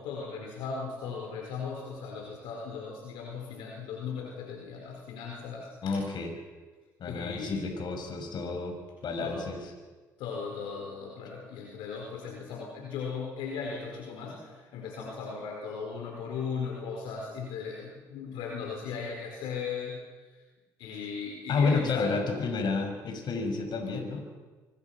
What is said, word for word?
Todos revisábamos todo, revisamos, o sea, los estados, los, digamos, los, finan- los números que tenía, las finanzas Ok, análisis de y costos, todo, balances. todo, todo, todo, todo, claro. Y entre dos, pues empezamos, yo, ella y otro chico más, empezamos a pagar todo uno por uno, cosas, y de, nos decía ella qué hacer, y, Ah, y bueno, claro, era tu ella, primera experiencia también, ¿no?